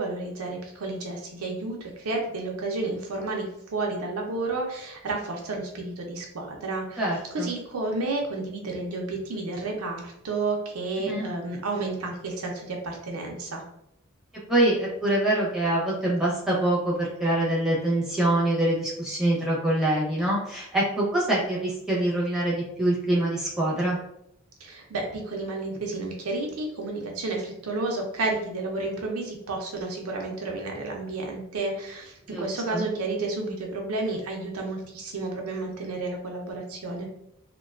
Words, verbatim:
Valorizzare piccoli gesti di aiuto e creare delle occasioni informali fuori dal lavoro rafforza lo spirito di squadra, Certo. così come condividere gli obiettivi del reparto che Mh-mh. ehm, aumenta anche il senso di appartenenza. E poi è pure vero che a volte basta poco per creare delle tensioni o delle discussioni tra colleghi, no, ecco, cos'è che rischia di rovinare di più il clima di squadra? Beh, piccoli malintesi non chiariti, comunicazione frettolosa o carichi di lavoro improvvisi possono sicuramente rovinare l'ambiente. In questo Giusto. caso chiarire subito i problemi aiuta moltissimo proprio a mantenere la collaborazione.